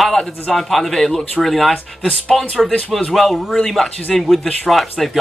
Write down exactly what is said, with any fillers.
I like the design pattern of it, it looks really nice. The sponsor of this one as well really matches in with the stripes they've got.